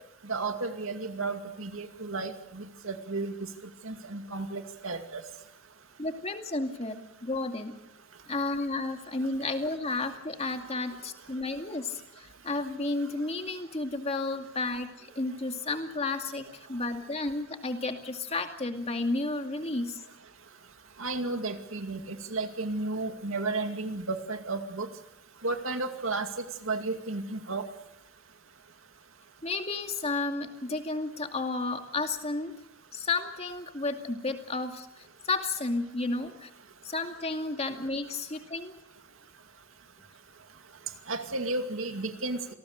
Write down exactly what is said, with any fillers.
The author really brought the period to life with such vivid descriptions and complex characters. The Crimson Thread, Gordon. I have, I mean, I will have to add that to my list. I've been meaning to delve back into some classic, but then I get distracted by new release. I know that feeling. It's like a new, never ending buffet of books. What kind of classics were you thinking of? Maybe some Dickens or Austen, something with a bit of substance, you know, something that makes you think. Absolutely, Dickens